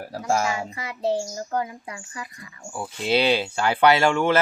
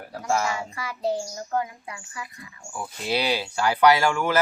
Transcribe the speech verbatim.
น้ำตาลคาดแดงแล้วก็น้ำตาลคาดขาวโอเคสายไฟเรารู้แล้ว